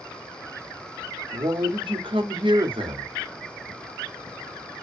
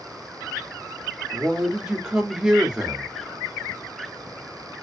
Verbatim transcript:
Why did you come here then?